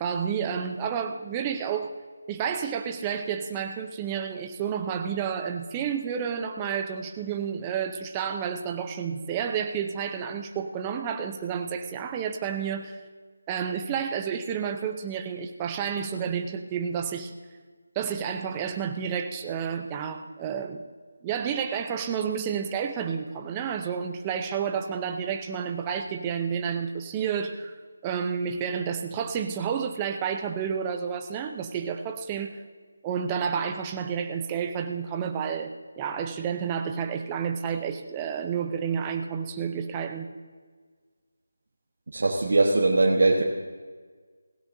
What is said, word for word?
quasi. Ähm, aber würde ich auch, ich weiß nicht, ob ich es vielleicht jetzt meinem fünfzehnjährigen Ich so nochmal wieder empfehlen würde, nochmal so ein Studium äh, zu starten, weil es dann doch schon sehr, sehr viel Zeit in Anspruch genommen hat. Insgesamt sechs Jahre jetzt bei mir. Ähm, vielleicht, also ich würde meinem fünfzehnjährigen Ich wahrscheinlich sogar den Tipp geben, dass ich, dass ich einfach erstmal direkt, äh, ja, äh, ja, direkt einfach schon mal so ein bisschen ins Geld verdienen komme, ne? Also, und vielleicht schaue, dass man da direkt schon mal in einen Bereich geht, der, den einen interessiert, ähm, mich währenddessen trotzdem zu Hause vielleicht weiterbilde oder sowas, ne? Das geht ja trotzdem. Und dann aber einfach schon mal direkt ins Geld verdienen komme, weil, ja, als Studentin hatte ich halt echt lange Zeit echt äh, nur geringe Einkommensmöglichkeiten. Das hast du, wie hast du dann dein Geld